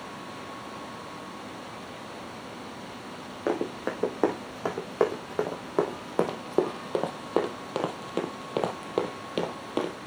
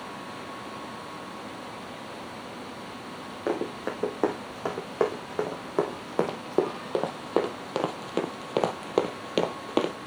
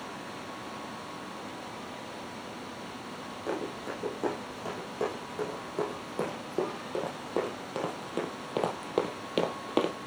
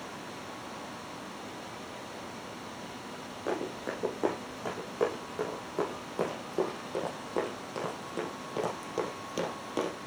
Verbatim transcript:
(no speech)